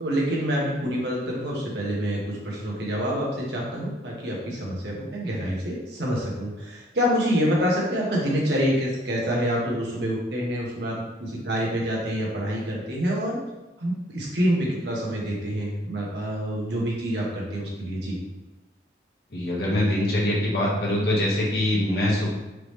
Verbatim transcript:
तो लेकिन मैं आपकी पूरी मदद करूँगा, उससे पहले मैं कुछ प्रश्नों के जवाब आपसे चाहता हूँ, ताकि आपकी समस्या को मैं गहराई से समझ सकूँ। क्या आप मुझे ये बता सकते हैं आपका दिनचर्या कैस कैसा है? आप सुबह उठते हैं, उसके बाद किसी कार्य पे जाते हैं या पढ़ाई करते हैं और आप स्क्रीन पे कितना समय देते हैं? म अ, जो भी चीज़ आप करते हैं उसके लिए? जी। जी, अगर मैं दिनचर्या की बात करूँ तो जैसे कि मैं सु